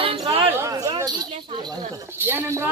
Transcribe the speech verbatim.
ஏனென்றால்